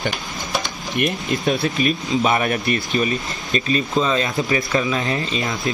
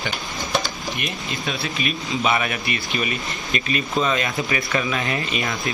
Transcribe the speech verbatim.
ये इस तरह से क्लिप बाहर आ जाती है इसकी वाली। ये क्लिप को यहाँ से प्रेस करना है, यहाँ से